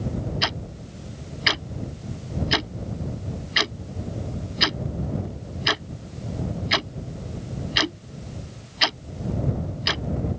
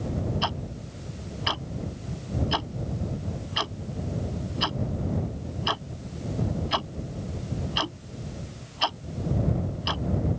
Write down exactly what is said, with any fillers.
(no speech)